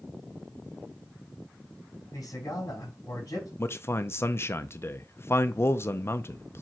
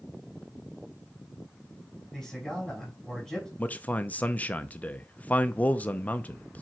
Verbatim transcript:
The Sagala, or Gypsy. Much fine sunshine today. Find wolves on mountain.